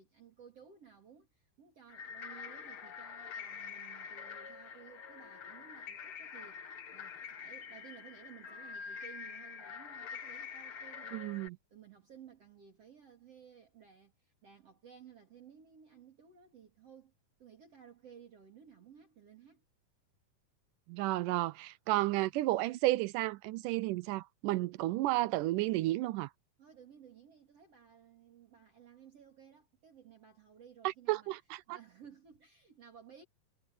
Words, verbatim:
anh cô chú nào muốn muốn cho lại bao nhiêu thì, thì cho, còn mình thì sao cô cái bà cũng muốn là tự túc thì là phải đầu tiên là phải nghĩ là mình sẽ là người chịu chi nhiều hơn và cái có nghĩa là coi cô thì ừ. tụi mình học sinh mà cần gì phải thuê đàn đàn organ hay là thêm mấy mấy, mấy anh mấy chú đó thì thôi tôi nghĩ cứ karaoke đi, rồi đứa nào muốn hát thì lên hát. Rồi rồi, còn cái vụ em xê thì sao? em xê thì sao? Mình cũng tự biên tự diễn luôn hả? Thôi tự biên tự diễn đi, tôi thấy bà bà làm em xê ok đó. Cái việc này bà thầu đi, rồi khi nào bà, bà nào bà biết